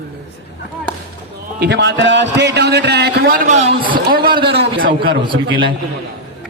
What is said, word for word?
इथे मात्र state on the track one bounce over the rope चौकार वसूल केलाय.